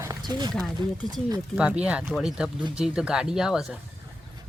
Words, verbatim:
ચેવી ગાડી હતી ચેવી હતી ભાભી આ થોડી ધબ દૂધ જેવી તો ગાડી આવે છે